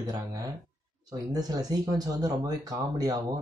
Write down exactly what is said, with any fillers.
இருக்கிறாங்க. ஸோ இந்த சில சீக்வன்ஸ் வந்து ரொம்பவே காமெடியாகவும்